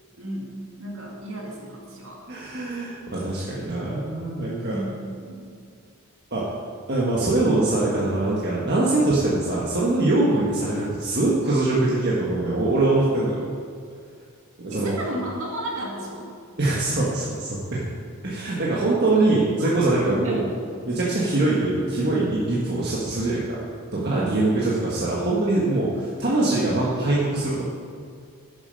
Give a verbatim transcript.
うん。なんか嫌ですね、私は。まあ確かにな。なんか、うん。あ、えまあそれもさ、なんかだからなんていうかな、男性としてもさ、それの養分にされるのってすごく屈辱的やと思うね。お俺は思ってんのよ。え、それその、なんかま、まもなくなんでしょ？そうそうそう。なんか本当に、それこそなんかもう、めちゃくちゃ広いというか、キモいリリップをしたとするじゃんか。とか、ディーエム をしたとかしたら、本当にもう、魂がま敗北すると。